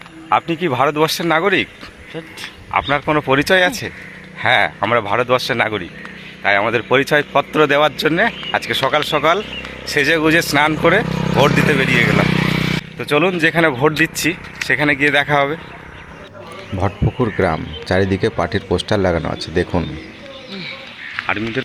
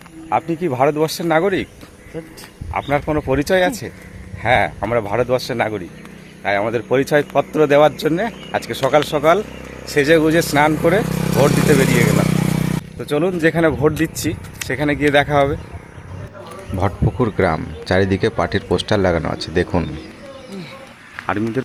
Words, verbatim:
আপনি কি ভারতবর্ষের নাগরিক? আপনার কোনো পরিচয় আছে? হ্যাঁ, আমরা ভারতবর্ষের নাগরিক, তাই আমাদের পরিচয়পত্র দেওয়ার জন্যে আজকে সকাল সকাল সেজে গুজে স্নান করে ভোট দিতে বেরিয়ে গেলাম। তো চলুন যেখানে ভোট দিচ্ছি সেখানে গিয়ে দেখা হবে। ভটপুকুর গ্রাম, চারিদিকে পার্টির পোস্টার লাগানো আছে, দেখুন। আর্মিদের